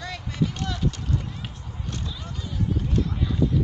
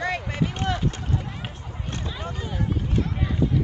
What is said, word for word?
Great, baby, look.